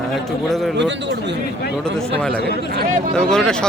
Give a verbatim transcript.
একটু ঘুরে ঘুরে লোড লোডতে সময় লাগে, তবে গরুটা